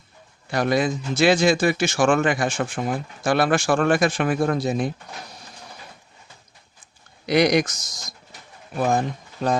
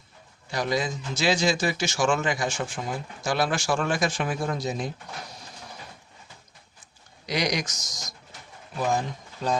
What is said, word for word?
তাহলে যে যেহেতু একটি সরল রেখা সব সময়, তাহলে আমরা সরল রেখার সমীকরণ জানি এ এক্স ওয়ান প্লাস